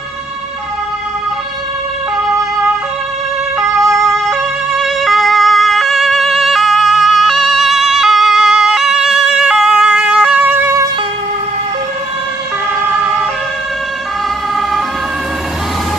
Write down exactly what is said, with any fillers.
(no speech)